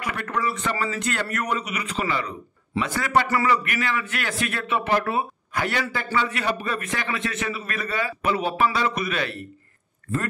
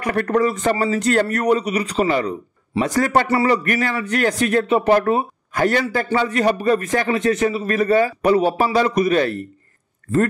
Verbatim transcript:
కోట్ల పెట్టుబడులకు సంబంధించి ఎంయూఓలు కుదుర్చుకున్నారు. మచిలీపట్నంలో గ్రీన్ ఎనర్జీ ఎస్సీజెడ్ తో పాటు హై అండ్ టెక్నాలజీ హబ్ గా విశాఖను చేసేందుకు వీలుగా పలు ఒప్పందాలు కుదిరాయి. వీటితో